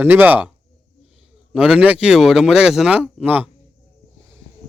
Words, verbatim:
নিবা না ওটা নিয়ে কি হবো, ওটা মরে গেছে না না